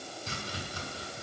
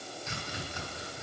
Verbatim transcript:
(no speech)